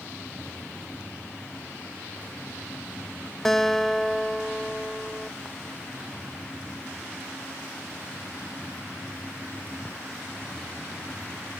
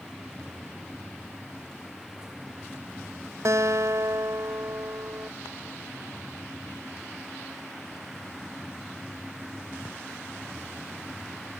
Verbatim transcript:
(no speech)